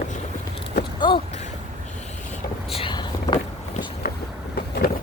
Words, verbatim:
Oh.